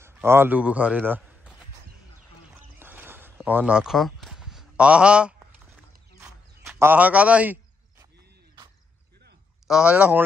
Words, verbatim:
आलू बुखारे दा आ नाखा आहा आहा कादा ही आहा जेड़ा हुण